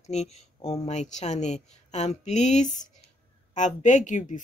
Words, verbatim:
on my channel. And please, I beg you before